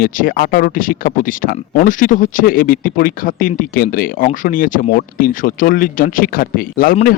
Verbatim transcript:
নিয়েছে আঠারোটি শিক্ষা প্রতিষ্ঠান। অনুষ্ঠিত হচ্ছে এ বৃত্তি পরীক্ষা তিনটি কেন্দ্রে। অংশ নিয়েছে মোট তিনশো চল্লিশ জন শিক্ষার্থী। লালমনিরহাট